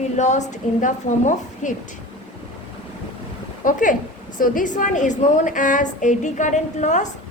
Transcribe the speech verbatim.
be lost in the form of heat. Okay, so this one is known as eddy current loss